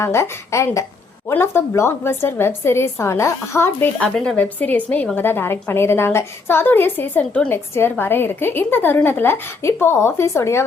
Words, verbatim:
And one of the black Bastar web series ஆன heart beat அப்படின்ற web சீரிஸ்மே இவங்க தான் டைரக்ட் பண்ணியிருந்தாங்க. ஸோ அதோடைய சீசன் டூ நெக்ஸ்ட் இயர் வர இருக்கு. இந்த தருணத்துல இப்போ ஆஃபீஸோடைய